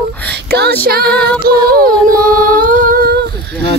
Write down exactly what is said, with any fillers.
Kasyaku mo